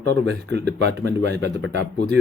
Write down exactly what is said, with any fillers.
motor vehicle ഡിപ്പാർട്ട്മെൻറ്റുമായി ബന്ധപ്പെട്ട പുതിയ